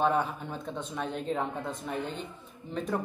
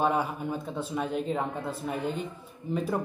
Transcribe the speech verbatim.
द्वारा हनुमत कथा सुनाई जाएगी, राम कथा सुनाई जाएगी। मित्रों